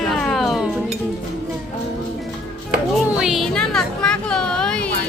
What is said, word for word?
ว้าวอุ้ยน่ารักมากเลย